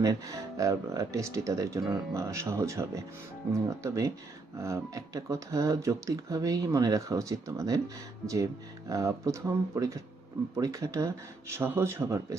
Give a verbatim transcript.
টেস্টই তাদের জন্য সহজ হবে। তবে একটা কথা যৌক্তিকভাবেই মনে রাখা উচিত তোমাদের যে প্রথম পরীক্ষা পরীক্ষাটা সহজ হবার